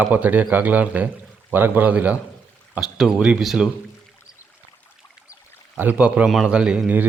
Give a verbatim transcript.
ಪಾಪ ತಡೆಯೋಕ್ಕಾಗಲಾರ್ದೆ ಹೊರಗೆ ಬರೋದಿಲ್ಲ, ಅಷ್ಟು ಉರಿ ಬಿಸಿಲು. ಅಲ್ಪ ಪ್ರಮಾಣದಲ್ಲಿ ನೀರು